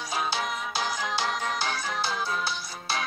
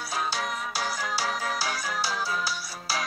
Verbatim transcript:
(no speech)